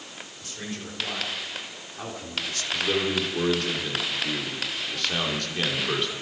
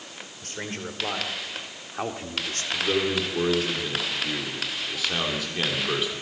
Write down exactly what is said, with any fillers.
The stranger replied, "How can you describe?" As though his words had been a cue, the sounds again burst